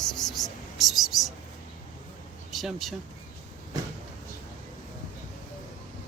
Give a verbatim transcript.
Pis pis pis. Pis pis pis. Pişen pişen.